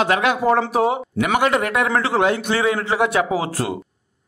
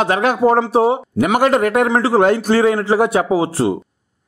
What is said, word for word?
జరగకపోవడంతో Nimmagadda retirement కు line clear అయినట్లుగా చెప్పవచ్చు.